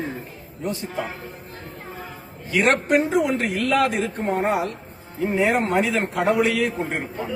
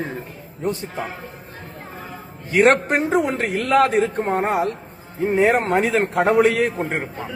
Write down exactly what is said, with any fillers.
யோசித்தான். இறப்பென்று ஒன்று இல்லாது இருக்குமானால் இந்நேரம் மனிதன் கடவுளையே கொண்டிருப்பான்.